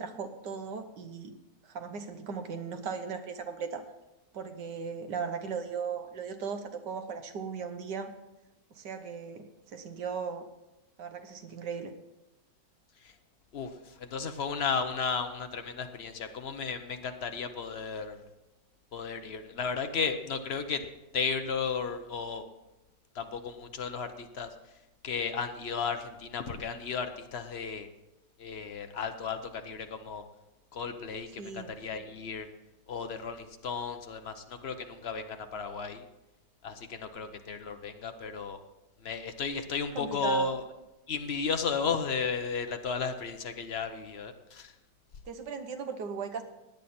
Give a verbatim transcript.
trajo todo y jamás me sentí como que no estaba viviendo la experiencia completa, porque la verdad que lo dio, lo dio todo, hasta tocó bajo la lluvia un día, o sea que se sintió, la verdad que se sintió increíble. Uf, entonces fue una, una, una tremenda experiencia. Cómo me, me encantaría poder, poder ir. La verdad que no creo que Taylor o tampoco muchos de los artistas que han ido a Argentina, porque han ido artistas de eh, alto, alto calibre como Coldplay, que me Sí, encantaría ir, o de Rolling Stones o demás. No creo que nunca vengan a Paraguay, así que no creo que Taylor venga, pero me, estoy, estoy un complicado. poco envidioso de vos de, de la- todas las experiencias que ya has vivido, ¿eh? Te súper entiendo porque Uruguay casi